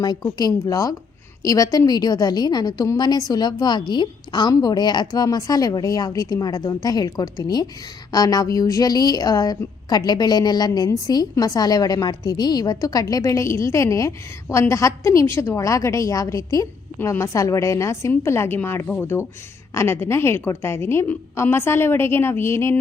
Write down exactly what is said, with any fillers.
ಮೈ cooking vlog. ಇವತ್ತಿನ ವಿಡಿಯೋದಲ್ಲಿ ನಾನು ತುಂಬಾ ಸುಲಭವಾಗಿ ಆಂಬೊಡೆ ಅಥವಾ ಮಸಾಲೆ ವಡೆ ಯಾವ ರೀತಿ ಮಾಡೋದು ಅಂತ ಹೇಳ್ಕೊಡ್ತೀನಿ. ನಾವು ಯೂಶಲಿ ಕಡಲೆಬೇಳೆನೆಲ್ಲ ನೆನೆಸಿ ಮಸಾಲೆ ವಡೆ ಮಾಡ್ತೀವಿ. ಇವತ್ತು ಕಡಲೆಬೇಳೆ ಇಲ್ಲದೇ ಒಂದು ಹತ್ತು ನಿಮಿಷದ ಒಳಗಡೆ ಯಾವ ರೀತಿ ಮಸಾಲೆ ವಡೆನ ಸಿಂಪಲ್ಲಾಗಿ ಮಾಡಬಹುದು ಅನ್ನೋದನ್ನು ಹೇಳ್ಕೊಡ್ತಾ ಇದ್ದೀನಿ. ಮಸಾಲೆ ವಡೆಗೆ ನಾವು ಏನೇನು